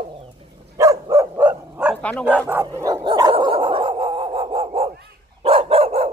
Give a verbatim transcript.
Có cắn không nhá?